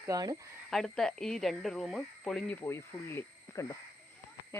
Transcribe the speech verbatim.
ാണ് അടുത്ത ഈ രണ്ട് റൂം പൊളിഞ്ഞു പോയി ഫുള്ളി കണ്ടോ.